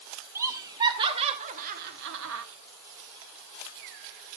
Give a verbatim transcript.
(no speech)